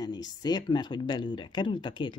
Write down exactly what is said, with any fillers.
És szép, mert hogy belülre került a két